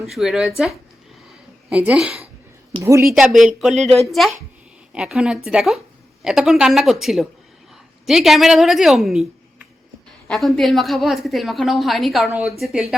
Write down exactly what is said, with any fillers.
শুয়ে রয়েছে, এই যে ভুলিটা বের করলে রয়েছে। এখন হচ্ছে দেখো এতক্ষণ কান্না করছিল, যে ক্যামেরা ধরেছি অমনি। এখন তেল মাখাবো, আজকে তেল মাখানো হয়নি কারণ ওর যে তেলটা